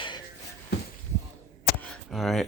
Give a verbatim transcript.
All right.